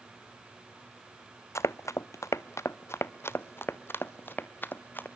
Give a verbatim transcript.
(no speech)